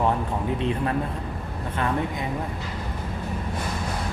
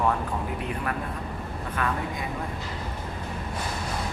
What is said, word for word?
ตอนของดีๆทั้งนั้นนะครับราคาไม่แพงด้วย